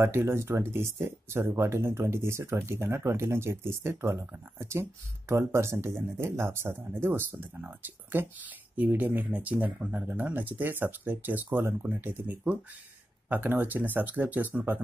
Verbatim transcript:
ఫార్టీలోంచి twenty తీస్తే sorry ఫార్టీలోంచి twenty తీస్తే twenty కన్నా ట్వంటీలోంచి ఎయిట్ తీస్తే ట్వెల్వ్ కన్నా వచ్చి ట్వెల్వ్ పర్సెంటేజ్ అనేది లాభ శాతం అనేది వస్తుంది కన్నా వచ్చి. ఓకే, ఈ వీడియో మీకు నచ్చింది అనుకుంటున్నాను కన్నా. నచ్చితే సబ్స్క్రైబ్ చేసుకోవాలనుకున్నట్టయితే మీకు పక్కనే వచ్చిన సబ్స్క్రైబ్ చేసుకుని పక్కన